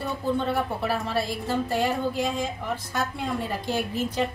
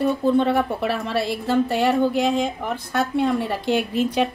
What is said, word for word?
तो कुरमुरा का पकौड़ा हमारा एकदम तैयार हो गया है और साथ में हमने रखी है ग्रीन चटनी।